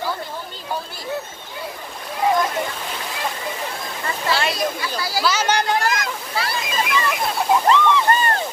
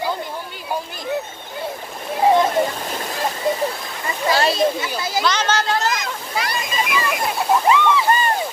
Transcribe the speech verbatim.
Hold me, hold me, hold me. Ay, Dios mío. Mamá, mamá.